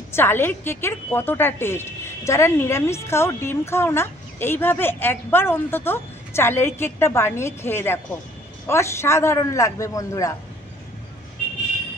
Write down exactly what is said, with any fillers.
চালের কেকের কতটা টেস্ট। যারা নিরামিষ খাও, ডিম খাও না, এইভাবে একবার অন্তত চালের কেকটা বানিয়ে খেয়ে দেখো, অসাধারণ লাগবে বন্ধুরা।